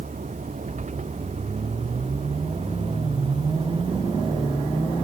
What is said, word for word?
(no speech)